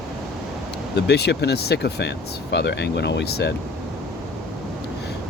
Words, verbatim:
The bishop and his sycophants, Father Angwin always said.